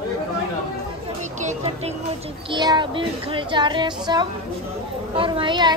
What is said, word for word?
अभी cake cutting हो चुकी है, अभी घर जा रहे हैं सब। और भाई